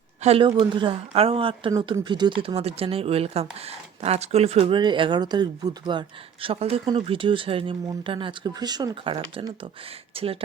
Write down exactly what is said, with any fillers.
Hello বন্ধুরা, আরও একটা নতুন ভিডিওতে তোমাদের জানাই ওয়েলকাম। আজকে হলো ফেব্রুয়ারির এগারো তারিখ বুধবার। সকাল থেকে কোনো ভিডিও ছাড়িনি, মনটা না আজকে ভীষণ খারাপ, জানো তো। ছেলেটা